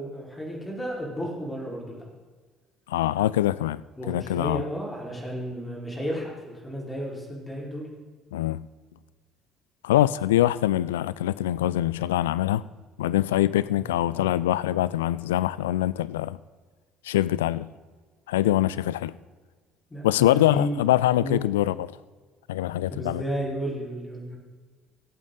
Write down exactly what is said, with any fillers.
او حاجه كده اطبخه بره برضو لا. اه اه كده كمان اطبخه كده كده شويه اه. اه علشان ما- مش هيلحق في الخمس دقايق ولا الست دقايق دول. مم. خلاص، دي واحدة من الأكلات الإنقاذ اللي إن شاء الله هنعملها. وبعدين في أي بيكنيك أو طلعة بحر بقى تبقى أنت زي ما إحنا قلنا، أنت الشيف بتاع الهادي وأنا شيف الحلو. لا بس برضه أنا في. بعرف أعمل كيك الذرة برضه، حاجة من الحاجات اللي بعملها. ازاي؟ قول لي قول لي قول لي.